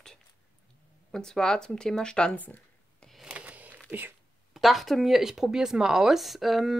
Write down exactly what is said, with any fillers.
Und zwar zum Thema Stanzen. Ich dachte mir, ich probiere es mal aus. Ähm,